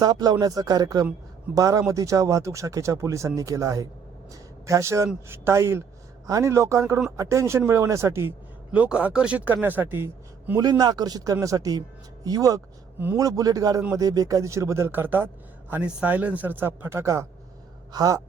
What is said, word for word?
ताप लावण्याचा कार्यक्रम बारामतीच्या वाहतूक शाखेच्या पोलिसांनी केला आहे. फॅशन, स्टाईल आणि लोकांकडून अटेन्शन मिळवण्यासाठी, लोक आकर्षित करण्यासाठी, मुलींना आकर्षित करण्यासाठी युवक मूळ बुलेट गाड्यांमध्ये बेकायदेशीर बदल करतात आणि सायलेन्सरचा फटाका हा